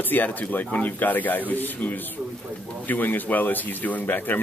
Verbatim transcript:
What's the attitude like when you've got a guy who's who's doing as well as he's doing back there? I mean,